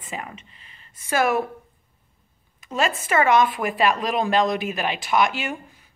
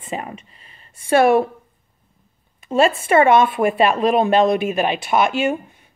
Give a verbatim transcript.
sound. So let's start off with that little melody that I taught you.